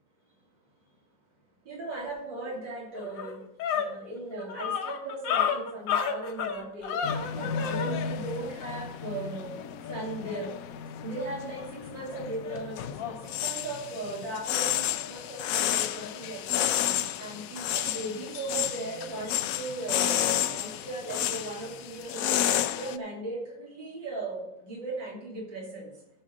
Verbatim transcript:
You know, I have heard that uh, uh, in uh, Iceland or something, somewhere in Norway, uh, they don't have uh, sun there. They have like six months of uh, six months of uh, darkness, six months of sun, and babies over there once they uh, enter like uh, one or two years, they are mandatorily uh, given antidepressants.